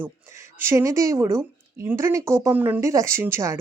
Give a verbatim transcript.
శనిదేవుడు ఇంద్రుని కోపం నుండి రక్షించాడు.